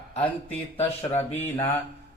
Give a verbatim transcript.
anti tashrabina